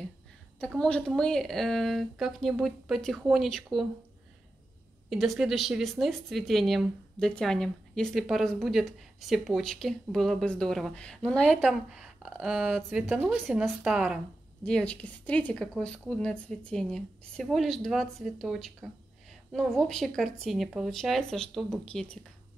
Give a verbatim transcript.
Так может мы э, как-нибудь потихонечку и до следующей весны с цветением дотянем, если поразбудят все почки, было бы здорово. Но на этом э, цветоносе, на старом, девочки, смотрите, какое скудное цветение. Всего лишь два цветочка. Но в общей картине получается, что букетик.